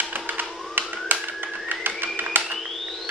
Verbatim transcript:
(no speech)